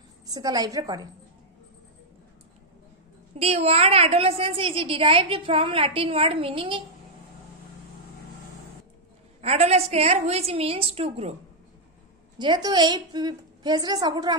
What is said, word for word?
से तो लाइफ रे करे। The word adolescence is derived from Latin word meaning adolescere which means to grow। जेहेतु एई फेज रे सबुठ